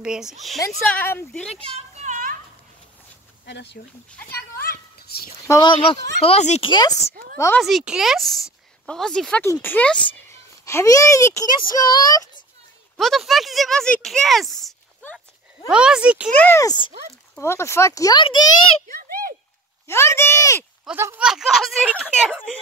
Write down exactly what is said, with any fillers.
bezig. Mensen, um, Dirk. Ja, dat is Jordi. Maar wat, wat, wat was die Chris? Wat was die Chris? Wat was die fucking Chris? Hebben jullie die Chris gehoord? What the fuck was die Chris? Wat? Wat was die Chris? What the fuck? Jordi! Jordi! Jordi! What the fuck was die Chris?